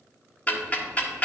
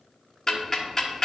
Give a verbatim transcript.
(no speech)